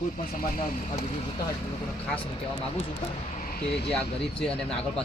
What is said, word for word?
કોઈ પણ સમાજના વિરુદ્ધ થતા હોય એ લોકોને ખાસ હું કહેવા માગું છું કે જે આ ગરીબ છે અને એમને આગળ